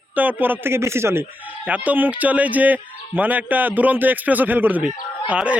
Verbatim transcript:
টাকার পরের থেকে বেশি চলে, এত মুখ চলে যে মানে একটা দুরন্ত এক্সপ্রেসও ফেল করে দেবে। আর